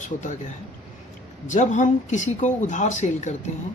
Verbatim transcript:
होता क्या है, जब हम किसी को उधार सेल करते हैं